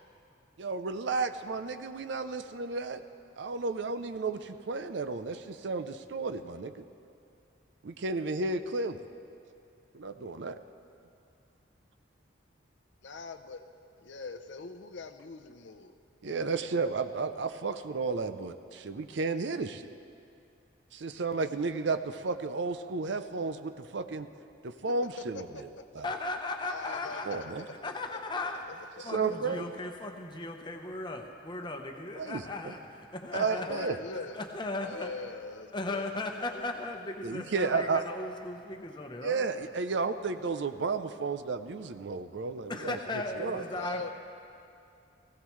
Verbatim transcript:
Yo, relax, my nigga. We not listening to that. I don't know. I don't even know what you playing that on. That shit sound distorted, my nigga. We can't even hear it clearly. We're not doing that. Nah, but yeah. So who, who got music mood? Yeah, that shit. I, I I fucks with all that, but shit, we can't hear this shit. Shit sound like a nigga got the fucking old school headphones with the fucking the foam shit on it. Like, come on, man. Fucking G O K, fucking G O K, word up, word up, nigga. You can't. I, I, old school speakers on it, yeah, huh? Hey, yo, I don't think those Obama phones got music mode, bro. Like,